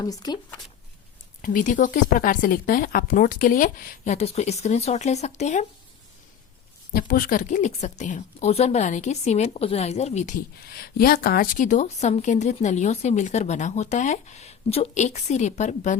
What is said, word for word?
हम इसकी विधि को किस प्रकार से लिखना है, आप नोट्स के लिए या तो इसको स्क्रीनशॉट ले सकते हैं या पुश करके लिख सकते हैं। ओजोन बनाने की सीमेन ओजोनाइजर विधि। यह कांच की दो समकेंद्रित नलियों से मिलकर बना होता है जो एक सिरे पर बंद